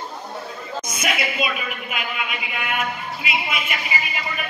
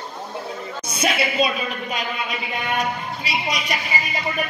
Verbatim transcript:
Second quarter na tayo mga kaibigan. three point shot kanina po na